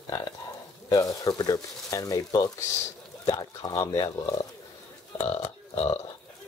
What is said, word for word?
uh, uh, herpaderp anime books dot com. They have a, a, a